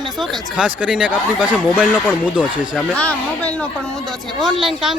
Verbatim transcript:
સોંપે છે. ખાસ કરીને એક આપની પાસે મોબાઈલનો પણ મુદ્દો છે સામે. હા, મોબાઈલનો પણ મુદ્દો છે. ઓનલાઈન કામ